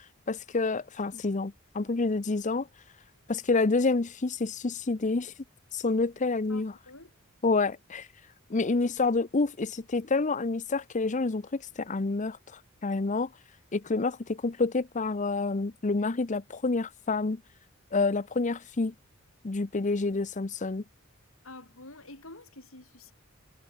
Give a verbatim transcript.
parce que, enfin six ans, un peu plus de dix ans, parce que la deuxième fille s'est suicidée sur son hôtel à New Ah York. bon? Ouais, mais une histoire de ouf, et c'était tellement un mystère que les gens ils ont cru que c'était un meurtre, carrément, et que le meurtre était comploté par euh, le mari de la première femme, euh, la première fille du P D G de Samsung. Ah bon? Et comment est-ce que c'est suicide?